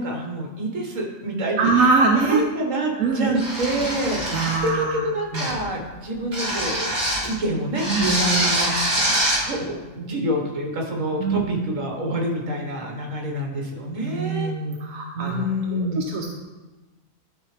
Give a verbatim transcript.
か、もういいですみたいにああ、ね。なんかなっうん。ちゃって、で、結局あなんか、自分のこう、意見をね、言えないまま、こう、授業というか、そのトピックが終わるみたいな流れなんですようーね。ん、うーあの、どうでしん。ょう